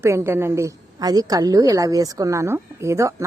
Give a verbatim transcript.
పెయింటేనండి, అది కళ్ళు ఇలా వేసుకున్నాను. ఏదో